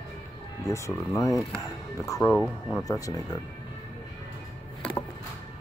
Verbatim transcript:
Gifts of the Night, The Crow. I wonder if that's any good.